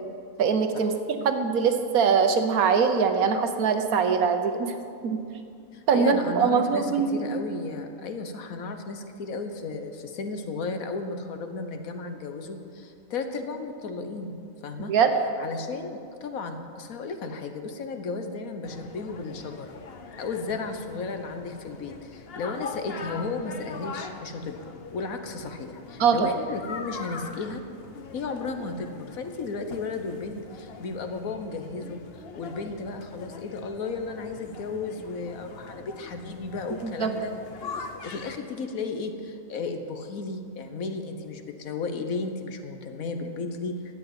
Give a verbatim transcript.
فإنِّك تمسكي حد لسه شبه عيل، يعني أنا حاسة إن أنا لسه عيلة عادي جدًا فإن أيوه، أنا أنا أبقى أعرف مطلوب ناس كتير مني أوي. أيوه صح، أنا أعرف ناس كتير أوي في في سِن صغير أول ما اتخرّجنا من الجامعة اتجوّزوا، تلات أرباعهم متطلّقين فاهمة؟ بجد؟ علشان طبعًا، أصل هاقول لِك على حاجة، بُصّي أنا الجواز دايمًا باشبّهه بالشجرة أو الزرعة الصغيرة اللي عندِك في البيت، لو أنا سقيتها وهو ما سقاهاش مش هتكبر، والعكس صحيح، آه لو إحنا طبعًا. الاتنين مش هنسقيها هي عمرها ما هتكبر، فأنتِ دلوقتي الولد والبنت بيبقى باباهم مجهّزه والبنت بقى خلاص إيه ده، الله يالّا أنا عايزة أتجوّز وأروح على بيت حبيبي بقى والكلام بالضبط. ده، وفي الآخر تيجي تلاقي إيه، آآ اطبخي لي، اعملي، أنتِ مش بتروّقي ليه، أنتِ مش مهتمية بالبيت ليه؟